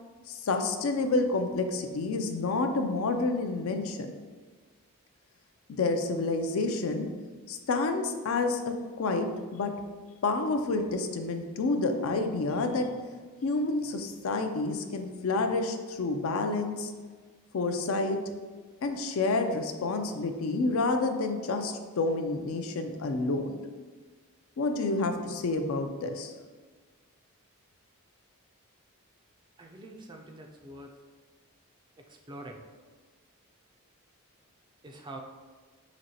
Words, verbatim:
sustainable complexity is not a modern invention. Their civilization stands as a quiet but powerful testament to the idea that human societies can flourish through balance, foresight, and shared responsibility rather than just domination alone. What do you have to say about this? I believe something that's worth exploring is how